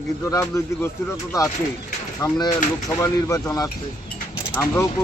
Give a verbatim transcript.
কিন্তু রাজনৈতিক অস্থিরতা তো আছে, সামনে লোকসভা নির্বাচন আসছে, আমরাও